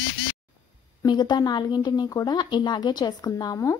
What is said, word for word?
మిగతా నాలుగింటిని కూడా ఇలాగే చేసుకుందాము.